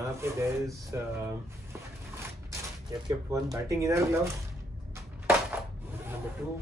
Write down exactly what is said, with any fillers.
there is uh, you have kept one batting inner glove, number two.